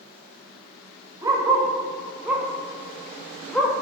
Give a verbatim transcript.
(no speech)